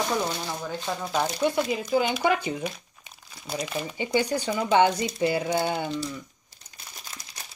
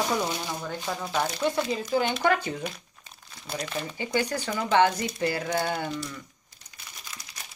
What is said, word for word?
colonna, no, vorrei far notare, questo addirittura è ancora chiuso, vorrei farmi... e queste sono basi per um,